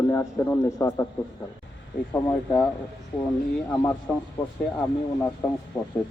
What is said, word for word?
উনি আসছেন উনিশশো আটাত্তর সাল। এই সময়টা উনি আমার সংস্পর্শে, আমি ওনার সংস্পর্শে